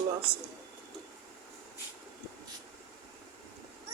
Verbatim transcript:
kullansın.